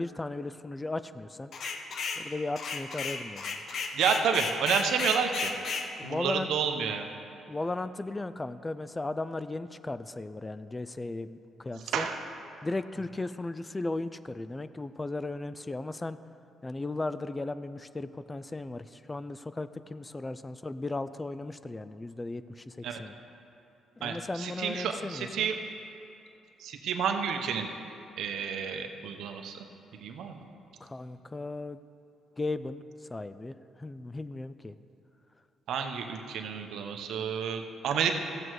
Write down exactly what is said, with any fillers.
bir tane bile sunucu açmıyorsan burada bir art niyeti ararım yani. Ya tabii önemsemiyorlar ki. Bunların da olmuyor yani. Valorant'ı biliyorsun kanka. Mesela adamlar yeni çıkardı sayılır yani C S'ye kıyasla. Direkt Türkiye sunucusuyla oyun çıkarıyor. Demek ki bu pazara önemsiyor ama sen yani yıllardır gelen bir müşteri potansiyelin var. Şu anda sokakta kimi sorarsan sor bir altı oynamıştır yani yüzde yetmişi sekseni. Evet. Yani sen Steam, şu, Steam, Steam hangi ülkenin ee, uygulaması? Bilgin var mı? Kanka Gabe'ın sahibi. Bilmiyorum ki. Hangi ülkenin uygulaması? Amerika.